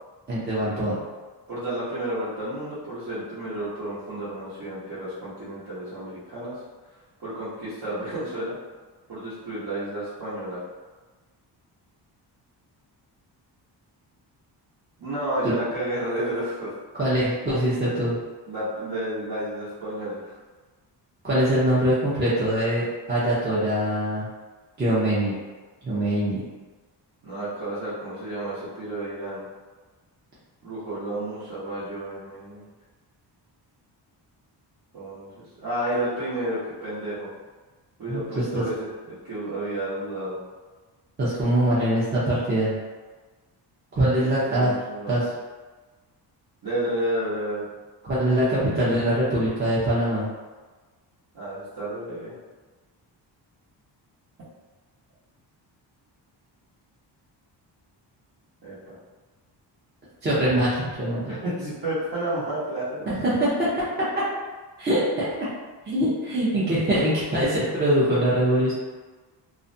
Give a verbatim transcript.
en Tehuantúa. Por dar la primera vuelta al mundo, por ser el primer europeo en fundar una ciudad en tierras continentales americanas, por conquistar Venezuela, por destruir la isla española. No, ya la cagué de los ¿Cuál es? Pusiste tú. La, de la isla española. ¿Cuál es el nombre completo de Ayatollah Khomeini? Khomeini. No, acabo de saber cómo se llama ese piro de Irán. Ruhollah Murtaza. Ah, era el primero, qué pendejo. Hubiera Tú puesto estás, ese, el que había dudado. estás como mal en esta partida. ¿Cuál es la, ah, No. las- Le, le, le, le. ¿cuál es la capital de la República de Panamá? Ah, está breve. Epa. Yo re mal, re mal. Sí, fue Panamá, claro. ¿En qué, en qué país se produjo la revolución?